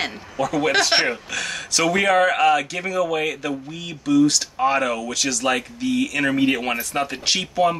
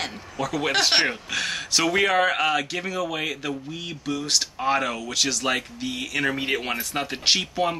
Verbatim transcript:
Or when it's true. So we are uh, giving away the Wii Boost Auto, which is like the intermediate one. It's not the cheap one.